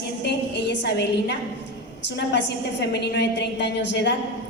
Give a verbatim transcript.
Ella es Abelina, es una paciente femenino de treinta años de edad.